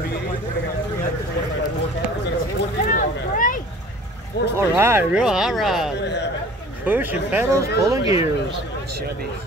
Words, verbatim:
All right, real hot rod. Pushing pedals, pulling gears. Chevy.